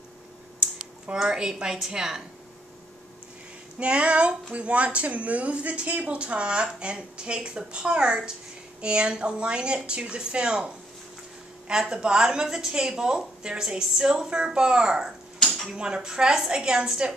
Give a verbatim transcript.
for our eight by ten. Now we want to move the tabletop and take the part and align it to the film. At the bottom of the table there's a silver bar. You want to press against it